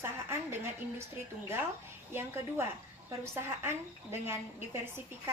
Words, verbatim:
perusahaan dengan industri tunggal. Yang kedua, perusahaan dengan diversifikasi